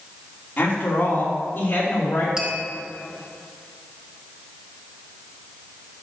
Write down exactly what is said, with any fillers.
After all, he had no right